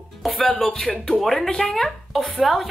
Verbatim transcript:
Ofwel loop je door in de gangen, ofwel